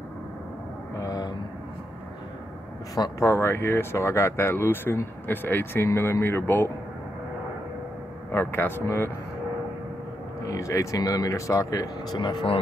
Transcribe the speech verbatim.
um, the front part right here. So I got that loosened. It's an eighteen millimeter bolt or castle nut. I use eighteen millimeter socket. It's enough room.